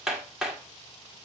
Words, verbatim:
(no speech)